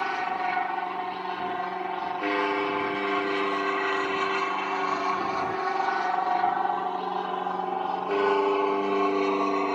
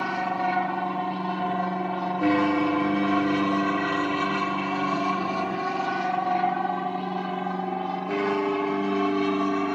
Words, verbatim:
(no speech)